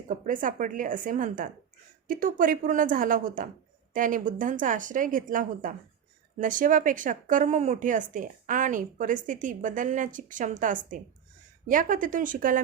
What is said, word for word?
कपडे सापडले असे म्हणतात की तो परिपूर्ण झाला होता. त्याने बुद्धांचा आश्रय घेतला होता. नशिबापेक्षा कर्म मोठे असते आणि परिस्थिती बदलण्याची क्षमता असते. या कथेतून शिकायला